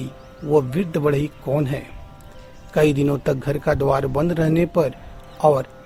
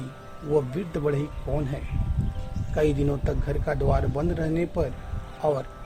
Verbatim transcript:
वो वृद्ध बढ़ई कौन है। कई दिनों तक घर का द्वार बंद रहने पर और